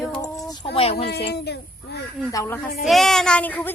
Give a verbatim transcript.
không bèo hơn xem đầu là khát xe này